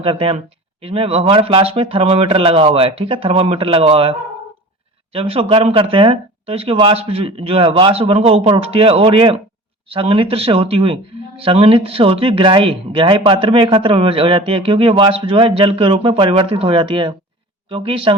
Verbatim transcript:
करते हैं हम, इसमें हमारे फ्लास्क में थर्मामीटर लगा हुआ है, ठीक है, थर्मामीटर लगा हुआ है। जब इसको गर्म करते हैं तो इसकी वाष्प जो है वाष्प बनकर ऊपर उठती है और ये संघनित्र से होती हुई संघनित्र से होती हुई ग्राही ग्राही पात्र में एकत्र हो जाती है, क्योंकि ये वाष्प जो है जल के रूप में परिवर्तित हो जाती है, क्योंकि